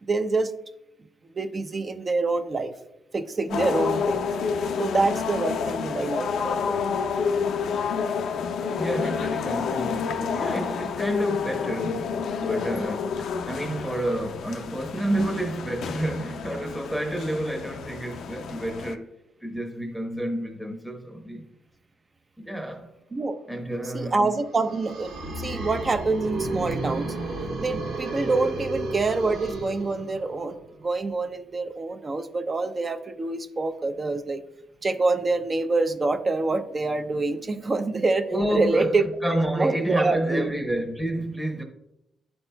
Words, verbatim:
They'll just be busy in their own life, fixing their own things. So that's the one thing that I like. Yeah, that's very comforting. It's, it's kind of better, but uh, I mean, for a, on a personal level, it's better. On a societal level, I don't think it's uh, better to just be concerned with themselves only. Yeah, No, and see, uh, as a com- see what happens in small towns. They people don't even care what is going on their own going on in their own house, but all they have to do is poke others, like check on their neighbor's daughter, what they are doing, check on their oh, uh, relative come wife, on, what it they are happens doing. everywhere. Please, please